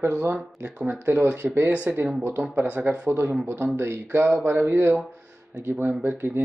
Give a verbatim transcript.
Perdón, les comenté lo del G P S, tiene un botón para sacar fotos y un botón dedicado para video. Aquí pueden ver que tiene